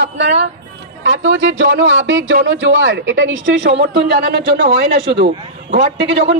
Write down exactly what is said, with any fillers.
আপনারা এত যে জন আবেগ জন জোয়ার, এটা নিশ্চয়ই সমর্থন জানানোর জন্য হয় না, শুধু ঘর থেকে যখন